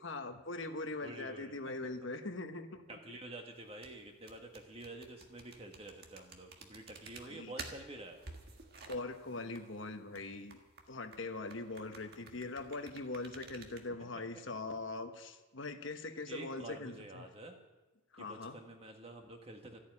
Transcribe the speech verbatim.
हाँ, पूरी पूरी बन पूरी जाती पूरी। थी भाई बिल्कुल। टकली हो जाती थी भाई, कितने बार तो टकली हो जाती थी, उसमें भी खेलते रहते थे हम लोग, पूरी टकली हो गई है, बॉल चल भी रहा है। कॉर्क वाली बॉल भाई, भाटे वाली बॉल रहती थी, रबड़ की बॉल से खेलते थे भाई साहब। भाई कैसे कैसे एक बॉल से बार मुझे खेलते थे। याद है कि हाँ हाँ। बचपन में मतलब हम लोग खेलते थे